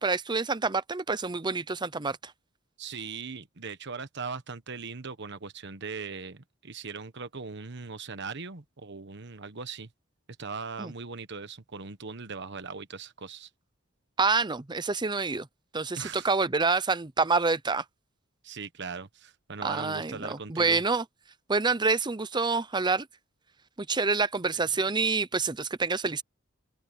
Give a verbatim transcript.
Para estuve en Santa Marta, me pareció muy bonito Santa Marta. Sí, de hecho ahora está bastante lindo con la cuestión de, hicieron creo que un oceanario o un algo así. Estaba Mm. muy bonito eso, con un túnel debajo del agua y todas esas cosas. Ah, no, esa sí no he ido. Entonces sí toca volver a Santa Marta. Sí, claro. Bueno, Manu, un gusto Ay, hablar no. contigo. Bueno, bueno, Andrés, un gusto hablar. Muy chévere la conversación y pues entonces que tengas feliz.